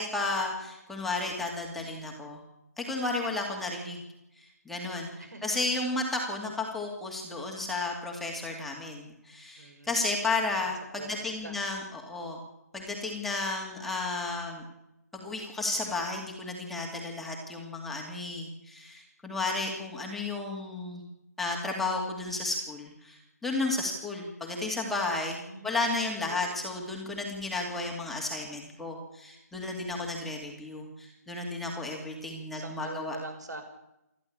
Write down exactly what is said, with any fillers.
pa kunwari dadaldalin ako, ay kunwari wala akong narinig, gano'n. Kasi yung mata ko naka-focus doon sa professor namin. Kasi Hmm, para nasa pagdating klase. ng oo, pagdating ng, um, pag-uwi ko kasi sa bahay hindi ko na dinadala lahat yung mga ano, eh, kunwari kung ano yung, ah, trabaho ko dun sa school, dun lang sa school. Pagdating sa bahay, wala na yun lahat. So, dun ko na din ginagawa yung mga assignment ko. Dun na din ako nagre-review. Dun na din ako everything na Sa call mo gumagawa. na lang sa